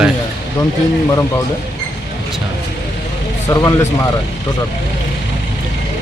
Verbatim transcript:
दोन तीन मरण पावले. अच्छा. सर्वांलेच मार आहे टोटल.